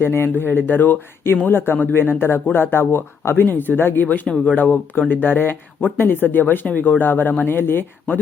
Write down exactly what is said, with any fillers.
ಎಂದು ಹೇಳಿದ್ದರು. ಈ ಮೂಲಕ ಮದುವೆ ನಂತರ ಕೂಡ ತಾವು ಅಭಿನಯಿಸುವುದಾಗಿ ವೈಷ್ಣವಿ ಗೌಡ ಒಪ್ಪಿಕೊಂಡಿದ್ದಾರೆ. ಒಟ್ಟಿನಲ್ಲಿ ಸದ್ಯ ವೈಷ್ಣವಿ ಗೌಡ ಅವರ ಮನೆಯಲ್ಲಿ ಮದುವೆ